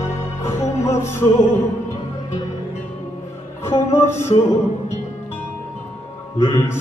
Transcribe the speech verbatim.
고맙소 고맙소 늘